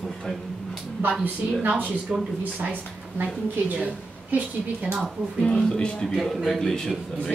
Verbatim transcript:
But you see, yeah. now she's grown to this size, nineteen kilograms. Yeah. H D B cannot approve. Mm. So H D B regulations.